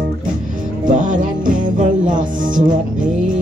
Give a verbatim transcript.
but I never lost what me.